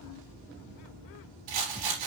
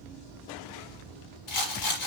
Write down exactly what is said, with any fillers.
(no speech)